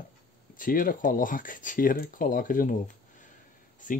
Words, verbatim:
Tira, coloca, tira, coloca de novo. Assim